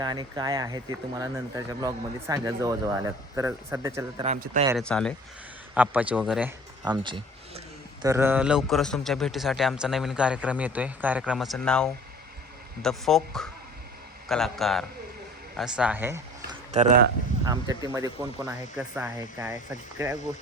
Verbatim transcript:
आणि काय आहे ते तुम्हाला नंतरच्या ब्लॉगमध्ये सांगा जवळजवळ आल्या. तर सध्याच्या तर आमची तयारी चालू आहे आप्पाची वगैरे आमची. तर लवकरच तुमच्या भेटीसाठी आमचा नवीन कार्यक्रम येतो आहे. कार्यक्रमाचं नाव द फोक कलाकार असं आहे. तर आमच्या टीममध्ये कोण कोण आहे, कसं आहे, काय, सगळ्या गोष्टी